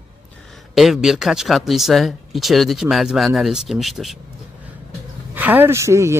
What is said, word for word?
Ev birkaç katlıysa içerideki merdivenler eskimiştir. Her şeyi